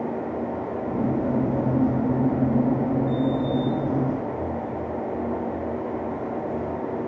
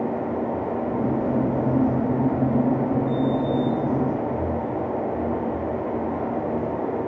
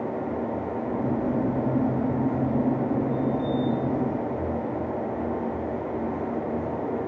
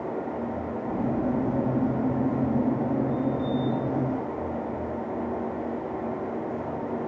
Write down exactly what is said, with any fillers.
(no speech)